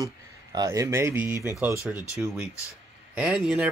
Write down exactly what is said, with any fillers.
Uh, it may be even closer to two weeks. And you never